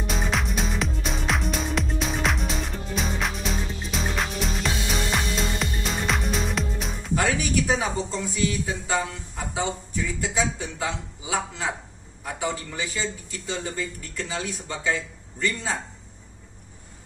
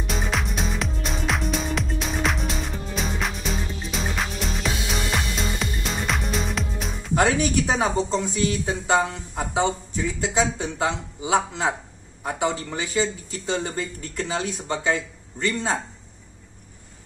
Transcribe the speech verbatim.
Hari ini kita nak berkongsi tentang atau ceritakan tentang lug nut, atau di Malaysia kita lebih dikenali sebagai rim nut.